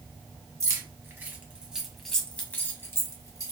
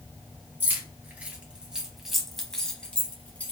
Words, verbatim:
(no speech)